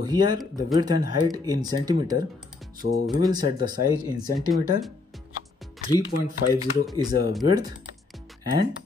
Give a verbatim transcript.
Here the width and height in centimeter, so we will set the size in centimeter. three point five zero is a width and